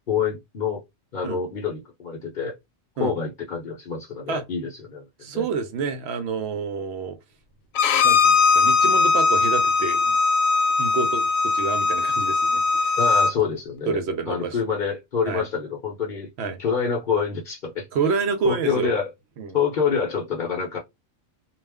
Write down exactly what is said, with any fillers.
公園の、あの、うん、緑に囲まれてて、郊外って感じがしますからね。うん、いいですよね。そうですね。あのー、なんていうんですか、リッチモンドパークを隔てて、向こうとこっち側みたいな感じですね。ああ、そうですよね。それぞれの場所。車で通りましたけど、はい、本当に巨大な公園ですよね。はい、巨大な公園ですよ。東京では、うん、東京ではちょっとなかなか